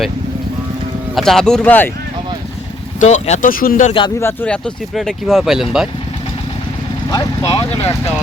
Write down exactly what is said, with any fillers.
আচ্ছা হাবিবুর ভাই, তো এত সুন্দর গাভী বাছুর এত সিপ্রেটে কিভাবে পাইলেন ভাই? ভাই পাওয়া গেল একটা